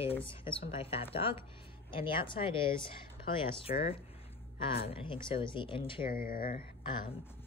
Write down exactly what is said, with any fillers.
is this one by Fab Dog, and the outside is polyester, um, and I think so is the interior. Um,